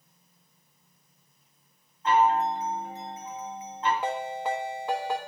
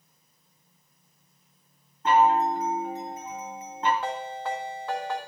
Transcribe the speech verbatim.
(no speech)